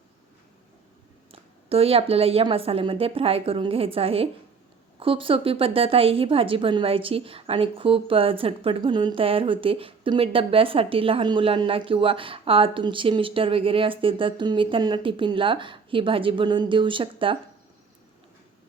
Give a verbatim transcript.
तोही आपल्याला या मसाल्यामध्ये फ्राय करून घ्यायचा आहे। खूप सोपी पद्धत आहे ही भाजी बनवायची आणि खूप झटपट बनवून तयार होते। तुम्ही डब्यासाठी लहान मुलांना किंवा तुमचे मिस्टर वगैरे असतील तर तुम्ही त्यांना टिफिनला ही भाजी बनवून देऊ शकता।